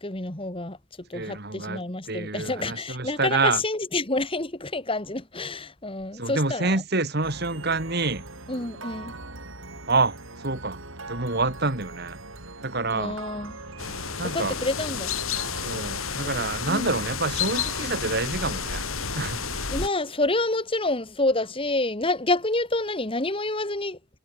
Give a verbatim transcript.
首の方がちょっと張ってしまいましてみたいな、なんかなかなか信じてもらいにくい感じの、うん、そうそでも先生その瞬間に、うんうん、あそうかでもう終わったんだよね。だから分かってくれたんだ。そうだからなんだろうね、やっぱ正直さって大事かもね。まあそれはもちろんそうだし、な逆に言うと何何も言わずに